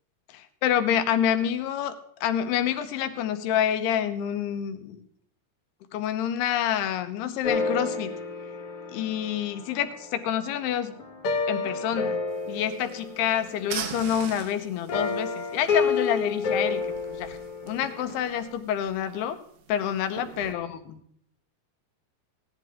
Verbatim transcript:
Pero ve, a mi amigo a mi amigo sí la conoció a ella en un como en una, no sé, del CrossFit. Y sí le se conocieron ellos en persona, y esta chica se lo hizo no una vez, sino dos veces. Y ahí también yo ya le dije a él que, pues, ya, una cosa ya es tú perdonarlo perdonarla, pero